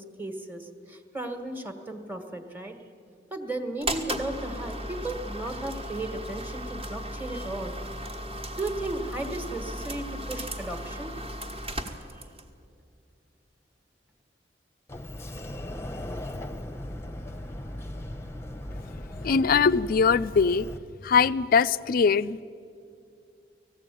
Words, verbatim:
cases rather than short term profit, right? But then maybe without the hype, people would not have paid attention to blockchain at all. Do you think hype is necessary to push adoption? In a weird way, hype does create